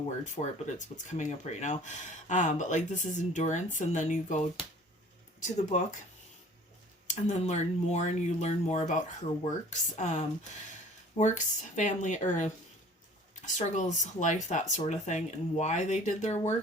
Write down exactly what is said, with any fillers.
word for it, but it's what's coming up right now. Um, but like this is endurance, and then you go to the book and then learn more, and you learn more about her works, um, works, family, or struggles, life, that sort of thing, and why they did their work.